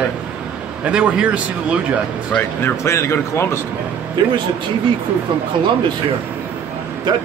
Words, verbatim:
And they were here to see the Blue Jackets. Right, and they were planning to go to Columbus tomorrow. There was a T V crew from Columbus here.